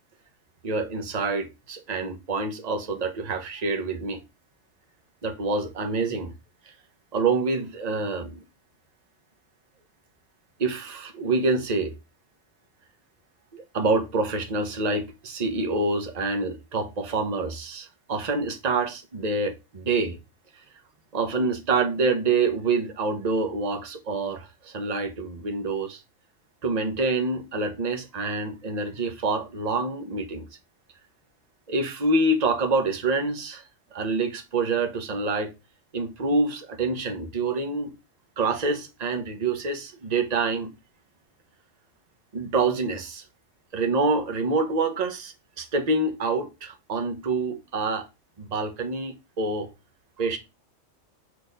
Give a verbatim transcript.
your insights and points also that you have shared with me. That was amazing. Along with, uh, if we can say about professionals like C E Os and top performers, often starts their day often start their day with outdoor walks or sunlight windows to maintain alertness and energy for long meetings. If we talk about students, early exposure to sunlight improves attention during classes and reduces daytime drowsiness. Reno- remote workers stepping out onto a balcony or